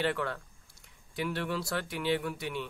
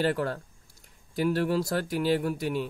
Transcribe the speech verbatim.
করা তিন দুগুণ ছয়, তিন এগুণ তিনি,